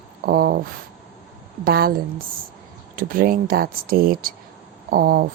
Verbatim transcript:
of balance, to bring that state of